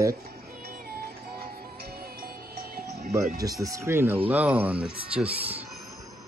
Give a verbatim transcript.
But just the screen alone, it's just